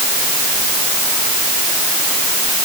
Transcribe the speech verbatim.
(no speech)